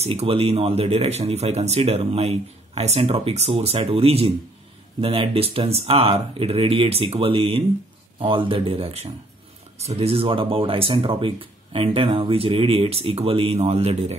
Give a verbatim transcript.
equally in all the direction. If I consider my isentropic source at origin, then at distance r, it radiates equally in all the direction. So this is what about isentropic antenna which radiates equally in all the directions.